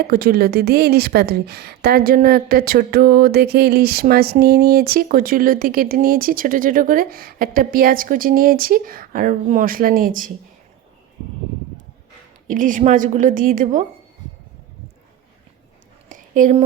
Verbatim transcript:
কচুরলতি দিয়ে ইলিশ পাতুরি। তার জন্য একটা ছোট দেখে ইলিশ মাছ নিয়ে নিয়েছি, কচুরলতি কেটে নিয়েছি ছোট ছোট করে, একটা পেঁয়াজ কুচি নিয়েছি আর মশলা নিয়েছি। ইলিশ মাছগুলো দিয়ে দেবো এর